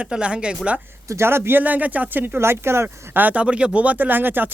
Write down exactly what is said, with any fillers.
একটা লেহেঙ্গা এগুলা। তো যারা বিয়ের লেহেঙ্গা চাচ্ছেন একটু লাইট কালার, তারপর গিয়ে বোবাতের লেহেঙ্গা চাচ্ছেন